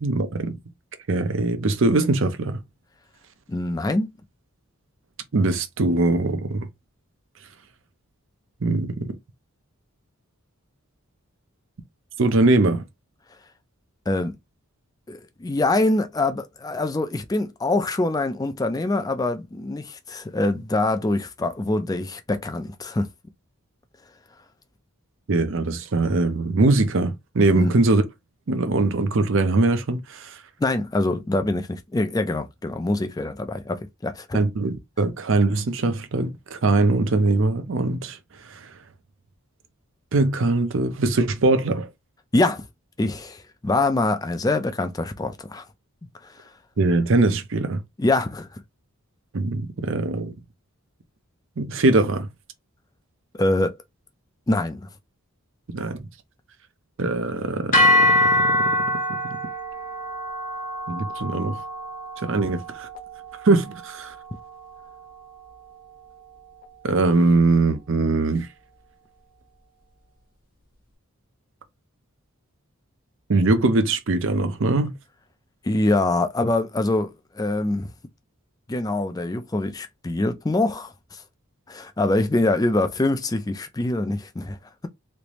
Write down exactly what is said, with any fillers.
Nein. Okay. Bist du Wissenschaftler? Nein, Bist du hm, bist du Unternehmer? ähm, jein, aber also ich bin auch schon ein Unternehmer, aber nicht äh, dadurch wa- wurde ich bekannt. Ja, alles klar. Ähm, Musiker. Neben Künstler und, und kulturell haben wir ja schon. Nein, also da bin ich nicht. Ja, ja, genau, genau. Musik wäre dabei. Okay, ja. Kein, kein Wissenschaftler, kein Unternehmer und bekannte. Bist du Sportler? Ja, ich war mal ein sehr bekannter Sportler. Ja, Tennisspieler. Ja, Mhm. Äh, Federer. äh, nein. Nein. Äh, wen gibt es denn da noch? Tja, einige. Ähm, mh, Djokovic spielt ja noch, ne? Ja, aber also ähm, genau, der Jukovic spielt noch, aber ich bin ja über fünfzig, ich spiele nicht mehr.